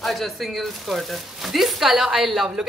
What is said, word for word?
अच्छा, single skirt. This color I love. Look.